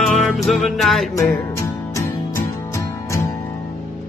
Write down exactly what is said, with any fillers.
arms of a nightmare.